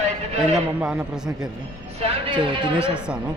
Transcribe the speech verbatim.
ఇంకా మమ్మ అన్నప్రసన్నకి వెళ్తాం. సో తినేసి వస్తాను.